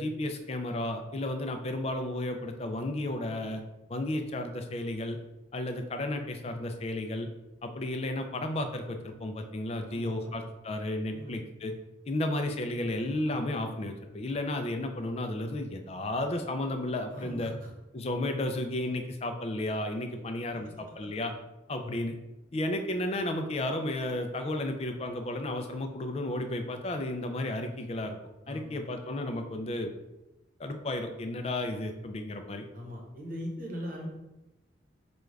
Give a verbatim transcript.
GPS camera, இல்ல வந்து நான் பெரும்பாலும் உபயோகப்படுத்த வங்கியோட வங்கியை சார்ந்த செயலிகள், அல்லது கடன் அட்டை சார்ந்த செயலிகள், அப்படி இல்லைன்னா படம் பார்க்கறக்கு வச்சிருப்போம் பார்த்தீங்களா? Jio Hotstar, Netflix இந்த மாரி செயலிகள் எல்லாமே ஆஃப் பண்ணி வச்சிருப்பேன். இல்லன்னா அது என்ன பண்ணும்னா, அதிலிருந்து ஏதாவது சம்மந்தம் இல்ல. அப்புறம் இந்த Zomato, Swiggy இன்னைக்கு சாப்பிடலையா? இன்னைக்கு பணியாரம் சாப்பிடலையா? அப்படின்னு. எனக்கு என்னன்னா, நமக்கு யாரோ மெ தகவல் அனுப்பியிருப்பாங்க போலன்னு அவசரமா குடுகுடுன்னு ஓடி போய் பார்த்தா, அது இந்த மாரி அறிக்கைகளா இருக்கும். அறிக்கைய பார்த்தோனே நமக்கு வந்து கடுப்பாயிரும். என்னடா இது? அப்படிங்கிற மாரி. ஆமா. இந்த இது நல்லா